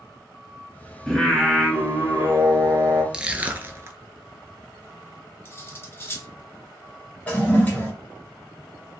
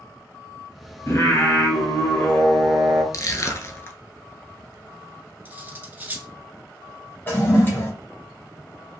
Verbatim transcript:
(no speech)